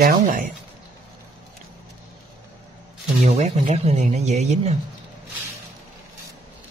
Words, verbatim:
kéo lại. Mình nhiều quét mình rắc lên liền nó dễ dính hơn.